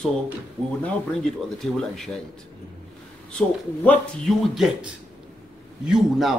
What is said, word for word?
So we will now bring it on the table and share it. So what you get, you now,